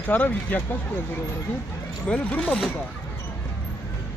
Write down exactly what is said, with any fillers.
Şarap git yaklaş biraz oraya. Böyle durma burada.